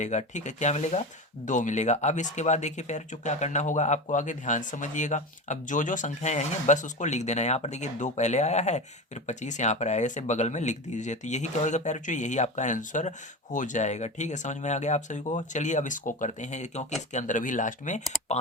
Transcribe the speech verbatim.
मिलेगा, ठीक है, क्या मिलेगा, दो मिलेगा। अब इसके बाद देखिए प्यारे बच्चों क्या करना होगा आपको, आगे ध्यान समझिएगा। अब जो जो संख्याएं आई हैं बस उसको लिख देना है। यहाँ पर देखिए दो पहले आया है, फिर पच्चीस यहाँ पर आया, इसे बगल में लिख दीजिए। तो यही क्या होगा प्यारे बच्चों, यही आपका आंसर हो जाएगा, ठीक है। समझ में आ गया आप सभी को। चलिए अब इसको करते हैं, क्योंकि इसके अंदर भी लास्ट में